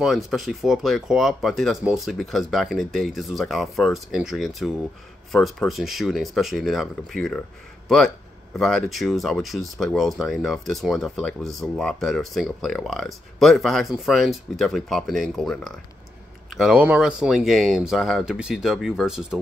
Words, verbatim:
fun, especially four-player co-op. But I think that's mostly because back in the day, this was like our first entry into first-person shooting, especially if you didn't have a computer. But if I had to choose, I would choose to play World's Not Enough. This one, I feel like it was just a lot better single-player-wise. But if I had some friends, we definitely popping in GoldenEye. Out of all my wrestling games, I have W C W versus the